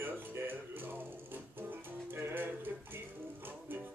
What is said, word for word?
Just as long as the people come.